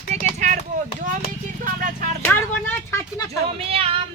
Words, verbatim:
থেকে ছাড়বো, জমি কিন্তু আমরা ছাড়বো ছাড়বো না, ছাড়ছি না, জমি